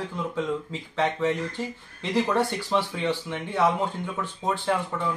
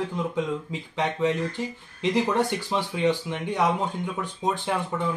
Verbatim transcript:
రూపాయలు మీకు pack value వచ్చి ఇది కూడా సిక్స్ మంత్స్ ఫ్రీ వస్తుందండి. ఆల్మోస్ట్ ఇందులో కూడా స్పోర్ట్స్ ఛానల్స్ కూడా